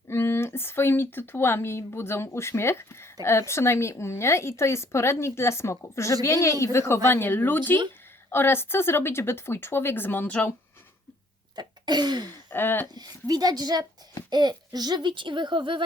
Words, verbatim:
swoimi tytułami budzą uśmiech, tak. e, przynajmniej u mnie, i to jest poradnik dla smoków. Żywienie, Żywienie i wychowanie, wychowanie ludzi, ludzi oraz co zrobić, by twój człowiek zmądrzał. Tak. E, Widać, że y, żywić i wychowywać